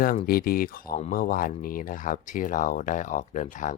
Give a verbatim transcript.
เรื่องดีๆของเมื่อวานนี้นะครับที่เราได้ออกเดินทาง